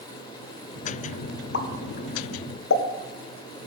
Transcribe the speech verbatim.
(no speech)